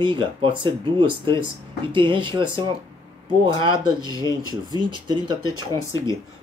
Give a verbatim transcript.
amiga, pode ser duas, três. E tem gente que vai ser uma porrada de gente, vinte, trinta até te conseguir.